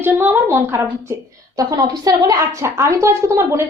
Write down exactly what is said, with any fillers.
জন্য আমার মন খারাপ হচ্ছে। তখন অফিসার বলে, আচ্ছা আমি তো আজকে তোমার বোনের